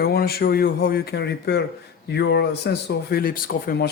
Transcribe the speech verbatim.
I want to show you how you can repair your Senso Philips coffee machine.